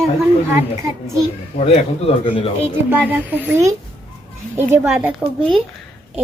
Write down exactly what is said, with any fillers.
এখন ভাত খাচ্ছি। পরে এখন তো দরকার নেই। এই যে বাঁধাকপি, এই যে বাঁধাকপি